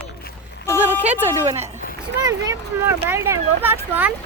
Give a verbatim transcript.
The little kids are doing it. This one's way more better than Roblox one.